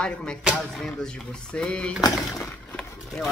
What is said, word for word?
Como é que tá as vendas de vocês?